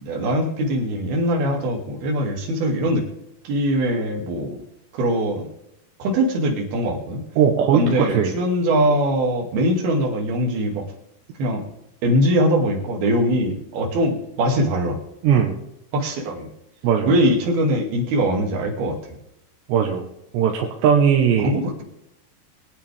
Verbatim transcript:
네, 나영 피디님 옛날에 하던 뭐 일 박 이 일 신서유 이런 느낌의 뭐 그런 컨텐츠들이 있던 것 같거든. 어, 거의 똑같아. 근데 출연자 메인 출연자가 이영지 막 그냥 엠지 하다 보니까 내용이 어, 좀 맛이 달라. 응, 확실하게. 맞아. 왜 이 최근에 인기가 많은지 알 것 같아. 맞아. 뭔가 적당히, 광고밖에.